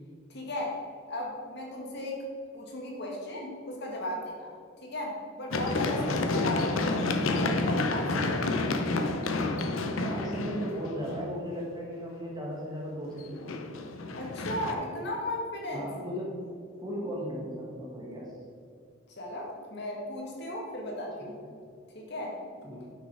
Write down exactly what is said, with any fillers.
ठीक है, अब मैं तुमसे एक पूछूंगी क्वेश्चन, उसका जवाब देना, ठीक है। बट अच्छा, इतना कॉन्फिडेंस? मुझे फुल कॉन्फिडेंस है। चलो मैं पूछती हूँ फिर बताती हूँ, ठीक है।